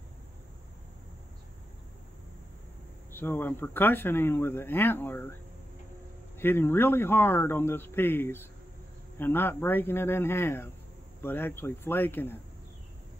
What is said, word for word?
So I'm percussioning with the antler, hitting really hard on this piece and not breaking it in half, but actually flaking it.